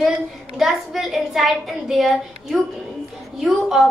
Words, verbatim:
will dust will inside and there you you